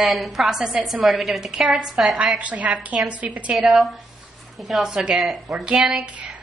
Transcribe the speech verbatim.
and process it similar to what we did with the carrots, but I actually have canned sweet potato. You can also get organic